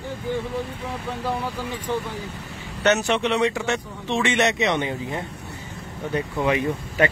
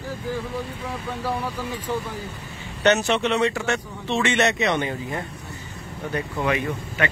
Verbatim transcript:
ਦੇਖ ਲਓ ਜੀ ਪੈਂਦਾ ਹੋਣਾ ਤਿੰਨ ਸੌ ਤਾਂ ਜੀ ਤਿੰਨ ਸੌ ਕਿਲੋਮੀਟਰ ਤੇ ਤੂੜੀ ਲੈ ਕੇ ਆਉਂਦੇ ਹੋ ਜੀ ਹੈ। ਦੇਖੋ ਭਾਈ ਉਹ